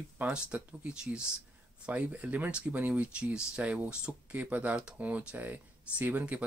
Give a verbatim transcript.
पांच तत्वों की चीज, फाइव एलिमेंट्स की बनी हुई चीज, चाहे वो सुख के पदार्थ हों, चाहे सेवन के